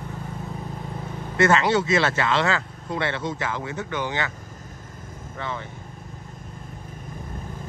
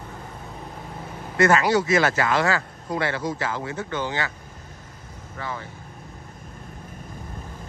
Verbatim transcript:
Đi thẳng vô kia là chợ ha. Khu này là khu chợ Nguyễn Tất Đường nha. Rồi